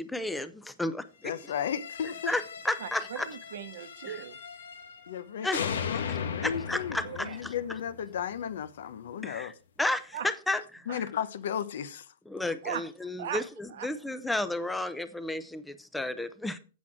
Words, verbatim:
paying somebody. That's right. My curtain cleaner too. Your friend, you get another diamond or something? Who knows? Many possibilities. Look, and, and this is this is how the wrong information gets started.